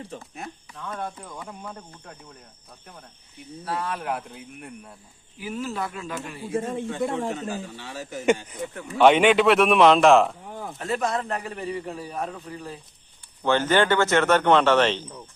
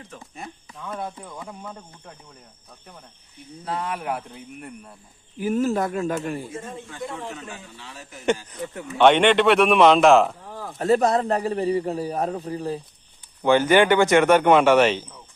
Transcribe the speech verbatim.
നാളെ രാത്രി ഒരമ്മാന്റെ കൂട്ട് അടിപൊളിയാണ് സത്യം പറയാം. നാളെ രാത്രി ഇന്ന് ഇന്ന് അതിനായിട്ടിപ്പോ ഇതൊന്നും വേണ്ട. അല്ലെ ഇപ്പൊ ആരുണ്ടാക്കല് പരിവിക്കണ്ട് ആരോട് ഫ്രീ ഉള്ളത് വലുതിനായിട്ടിപ്പോ ചെറുതാർക്ക് വേണ്ടാതായി.